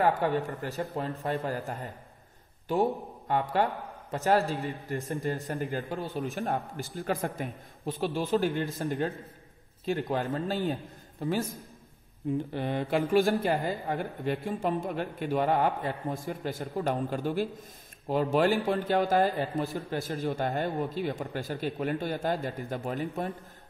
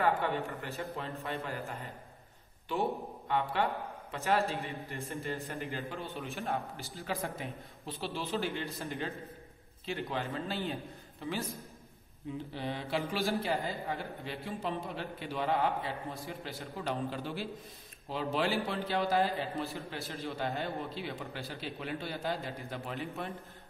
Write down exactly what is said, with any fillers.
आपका vapour pressure point five आ जाता है, तो आपका पचास डिग्री सेंटीग्रेड पर वो सॉल्यूशन आप डिस्टिल कर सकते हैं। उसको दो सौ डिग्री सेंटीग्रेड की रिक्वायरमेंट नहीं है। तो मीन्स कंक्लूजन क्या है, अगर वैक्यूम पंप अगर के द्वारा आप एटमॉस्फेयर प्रेशर को डाउन कर दोगे, और बॉइलिंग पॉइंट क्या होता है, एटमॉस्फेयर प्रेशर जो होता है वो कि वेपर प्रेशर के इक्विवेलेंट हो जाता है, that is the boiling point.